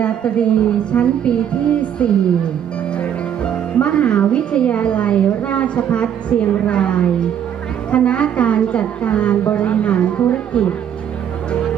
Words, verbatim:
ปริญญาตรีชั้นปีที่สี่มหาวิทยาลัยราชภัฏเชียงรายคณะการจัดการบริหารธุรกิจ